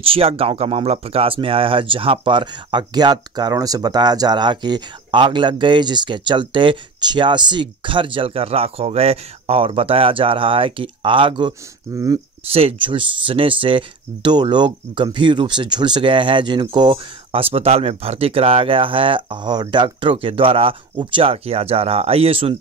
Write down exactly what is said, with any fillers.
Chia गांव का मामला प्रकाश में आया है, जहां पर अज्ञात कारणों से बताया जा रहा है कि आग लग गई, जिसके चलते छियासी घर जलकर राख हो गए। और बताया जा रहा है कि आग से झुलसने से दो लोग गंभीर रूप से झुलस गए हैं, जिनको अस्पताल में भर्ती कराया गया है और डॉक्टरों के द्वारा उपचार किया जा रहा है। आइए सुन